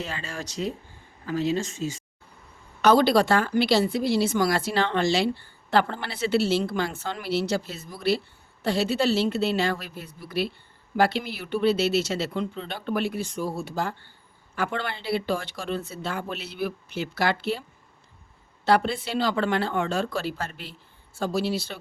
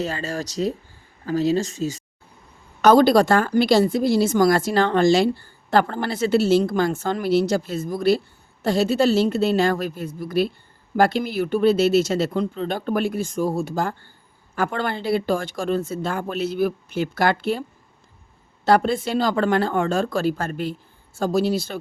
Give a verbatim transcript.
ଇଆଡ଼େ ଅଛି ଆମେ ଯେନ ସୁଇସ୍। ଆଉ गोटे कथा मुझे कैंसी भी जिनिस मंगासी ना ऑनलाइन तो आपण मैंने से लिंक मांगसन मुझे जिनचा फेसबुक रे तो हेती तो लिंक दे ना हुए फेसबुक रे बाकी मुझे यूट्यूब रे दे देछे देखुन प्रोडक्ट बोलिक शो होतबा आपण मैंने टच करूँ सीधा बोली जी फ्लिपकार्ट के तापर सेनु आपण मैंने ऑर्डर करि पारबे सब जिनिस